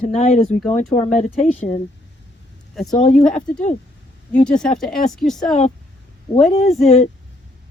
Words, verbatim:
Tonight, as we go into our meditation, that's all you have to do. You just have to ask yourself, what is it